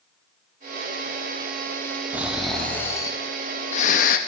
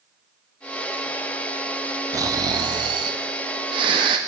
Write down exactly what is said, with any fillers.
(no speech)